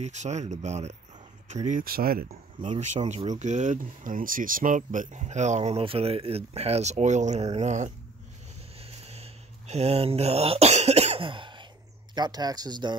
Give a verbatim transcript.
Excited about it. Pretty excited. Motor sounds real good. I didn't see it smoke, but hell, I don't know if it, it has oil in it or not. And uh, got taxes done.